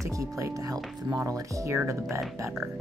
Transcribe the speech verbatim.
sticky plate to help the model adhere to the bed better.